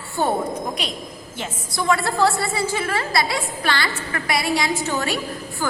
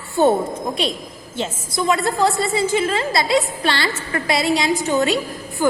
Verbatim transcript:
fourth. Okay. Yes. So what is the first lesson, children? That is plants preparing and storing food.